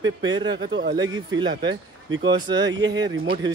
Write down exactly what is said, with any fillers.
पे पैर रखा तो अलग ही फील आता है, बिकॉज ये है रिमोट हिल